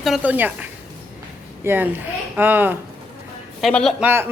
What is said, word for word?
Ito na to niya. Yan. Ah. Ay, ma... ma